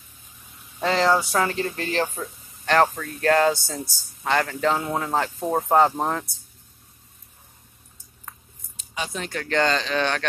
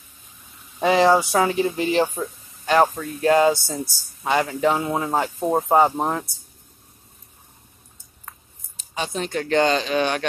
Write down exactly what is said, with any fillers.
Hey, I was trying to get a video for out for you guys since I haven't done one in like four or five months. I think I got uh, I got